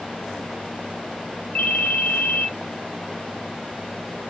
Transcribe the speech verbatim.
(no speech)